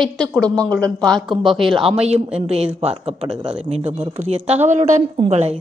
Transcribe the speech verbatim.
அனைத்து குடும்பங்களுடன் பார்க்கும் வகையில் அமையும் என்று எதிர்பார்க்கப்படுகிறது. மீண்டும் ஒரு புதிய தகவலுடன் உங்களை